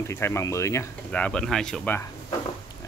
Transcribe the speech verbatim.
thì thay bằng mới nhá, giá vẫn hai triệu ba.